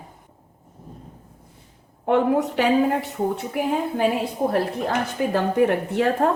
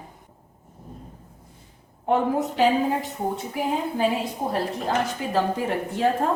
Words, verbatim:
Almost ten minutes हो चुके हैं। मैंने इसको हल्की आंच पे दम पे रख दिया था।